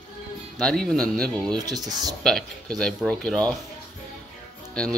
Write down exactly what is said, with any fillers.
Not even a nibble, it was just a speck because I broke it off. And